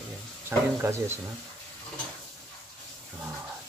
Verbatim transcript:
작년까지 했으면 아,